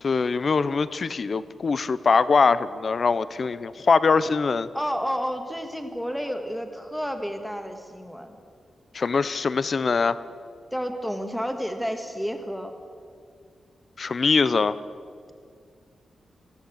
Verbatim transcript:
对，有没有什么具体的故事、八卦什么的，让我听一听？花边新闻。哦哦哦，最近国内有一个特别大的新闻。什么什么新闻啊？叫董小姐在协和。什么意思啊？